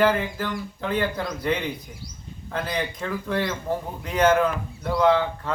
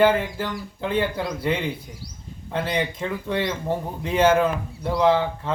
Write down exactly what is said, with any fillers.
એકદમ તળિયા તરફ જઈ રહી છે અને ખેડૂતોએ મોંઘું બિયારણ, દવા, ખાતર